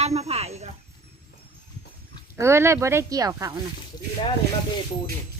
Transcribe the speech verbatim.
การมาผ่าอีกอ่ะเออเลยบ่ได้เกี่ยวเขานะดีแล้วเลยมาเปปูน